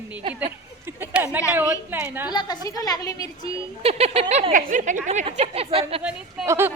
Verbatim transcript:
त्यांना काय होत नाही ना. तुला कशी का लागली मिरची?